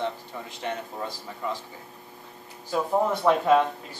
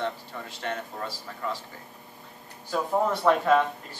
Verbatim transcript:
to understand it fluorescent microscopy. So follow this light path.